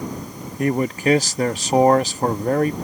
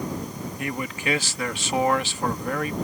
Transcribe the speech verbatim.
He would kiss their sores for very